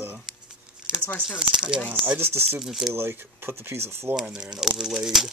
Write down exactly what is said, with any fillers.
Uh, That's why I said it was cut yeah, nice. I just assumed that they like put the piece of floor in there and overlaid